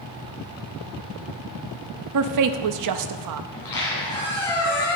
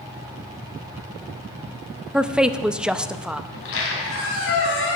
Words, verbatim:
Her faith was justified.